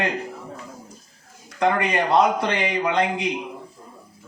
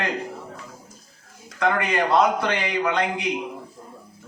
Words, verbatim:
தன்னுடைய வாழ்த்துரையை வழங்கி